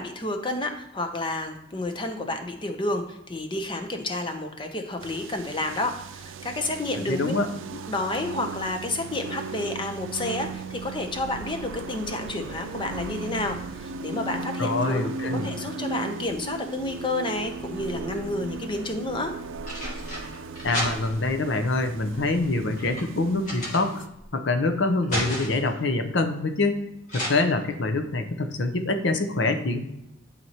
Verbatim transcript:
bị thừa cân á, hoặc là người thân của bạn bị tiểu đường thì đi khám kiểm tra là một cái việc hợp lý cần phải làm đó. Các cái xét nghiệm đường huyết đói hoặc là cái xét nghiệm hát bê A một C á, thì có thể cho bạn biết được cái tình trạng chuyển hóa của bạn là như thế nào. Nếu mà bạn phát hiện rồi, thì có thể giúp cho bạn kiểm soát được cái nguy cơ này cũng như là ngăn ngừa những cái biến chứng nữa. À mà gần đây đó bạn ơi, mình thấy nhiều bạn trẻ thích uống nước detox hoặc là nước có hương vị để giải độc hay giảm cân nữa chứ. Thực tế là các loại nước này có thật sự giúp ích cho sức khỏe chị?